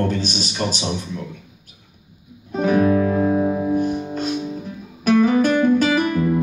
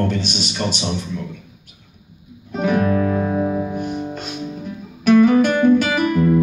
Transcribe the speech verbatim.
This is called Song for Moby.